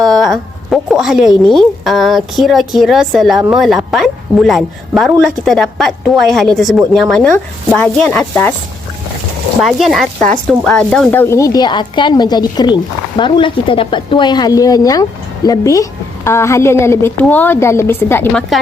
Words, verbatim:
uh, pokok halia ini uh, kira-kira selama lapan bulan barulah kita dapat tuai halia tersebut, yang mana bahagian atas bahagian atas uh, daun-daun ini dia akan menjadi kering. Barulah kita dapat tuai halia yang lebih uh, halia yang lebih tua dan lebih sedap dimakan.